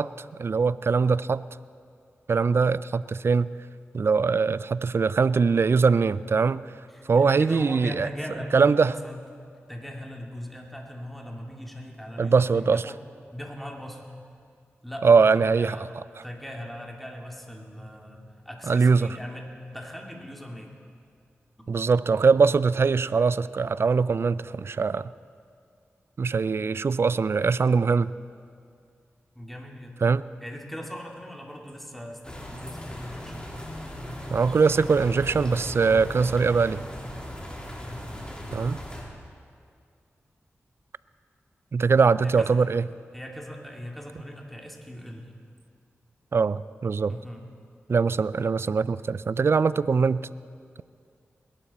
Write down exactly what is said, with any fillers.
اللي هو الكلام ده اتحط، الكلام ده اتحط فين؟ اللي هو آه، اتحط في خانة اليوزر نيم، تمام. فهو يعني كده هو هيجي بيتجاهل الكلام ده الباسورد، تجاهل الجزئيه بتاعت ان هو لما بيجي يشيك على اليوزر نيم الباسورد اصلا. بياخد بياخد معاه الباسورد. لا، اه يعني هي هو تجاهل، انا رجع لي بس الاكسس اليوزر. مي، اعمل دخلني باليوزر نيم. بالظبط، لو كده الباسورد اتهيش خلاص، اتك- هتعمل له كومنت، فمش ه... مش هيشوفه اصلا، مش هيبقاش عنده مهم. جميل جدا. فاهم. يعني دي كده ثغره تانيه ولا برضه لسه سكيول انجكشن؟ هو كل ده سيكوال انجكشن، بس آه، كذا طريقة بقى ليه. تمام. انت كده هي عديت كذا يعتبر ايه. هي كذا هي كذا طريقه ك اس كيو ال. اه بالظبط. لا مسمى لا مسميات مختلفة، انت كده عملت كومنت.